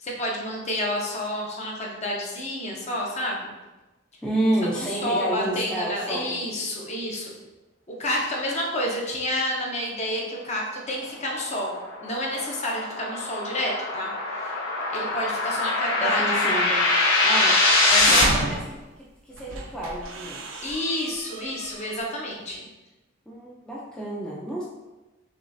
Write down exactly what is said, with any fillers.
Você pode manter ela só só na qualidadezinha, só, sabe. Só Hum, no sem sol, ligar a luz batendo pra na fora. isso, isso. O cacto é a mesma coisa, eu tinha na minha ideia que o cacto tem que ficar no sol. Não é necessário ele ficar no sol direto, tá. Ele pode ficar só na Faz claridade. sentido. É, é bom que que seja claro de Isso, isso, exatamente. Hum, bacana. Nossa